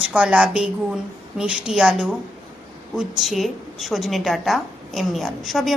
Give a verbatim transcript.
কাঁচকলা, বেগুন, মিষ্টি আলু, উচ্ছে, সজনে ডাঁটা, এমনি আলু সবই